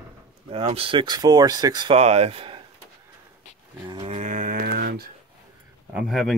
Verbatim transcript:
I'm six four, six five, and I'm having